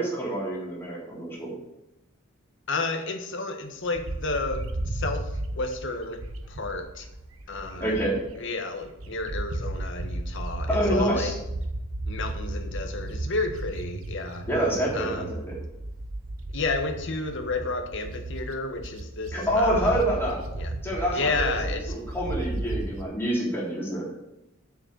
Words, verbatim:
Skoro in America, I'm not sure. Uh, it's uh, it's like the southwestern part. Um, okay. Yeah, like near Arizona and Utah. It's oh, all nice. Like mountains and desert. It's very pretty. Yeah. Yeah, that's epic. Um, yeah, I went to the Red Rock Amphitheater, which is this. Oh, um, I've heard about that. Yeah. So that's yeah, like it's a comedy gig and like music venue, isn't it?